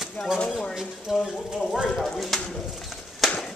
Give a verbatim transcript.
Yeah, well, don't worry. Well, we'll worry about it. We can do that.